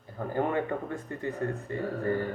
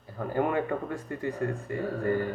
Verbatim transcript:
এখন এমন একটা পরিস্থিতি এসেছে যে